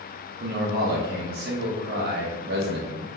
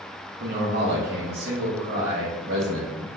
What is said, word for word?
Normal came the single cry, resonant